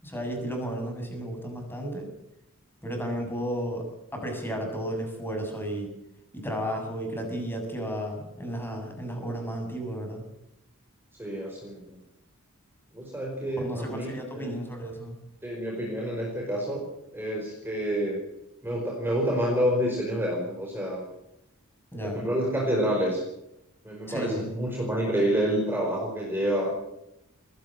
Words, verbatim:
O sea, hay estilos modernos que sí me gustan bastante, pero también puedo apreciar todo el esfuerzo y, y trabajo y creatividad que va en, la, en las obras más antiguas, ¿verdad? Sí, así. Vos sabés O que no a sé cuál sería tu mí, opinión sobre eso. en mi opinión en este caso, es que me gusta, me gustan más los diseños de arte. O sea, por Ya, ejemplo, las catedrales. Me, me parece sí, mucho más increíble el trabajo que lleva.